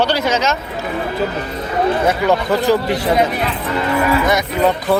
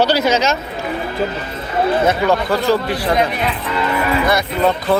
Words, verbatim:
কত নিছে কাকা? এক লক্ষ চব্বিশ হাজার। এক লক্ষ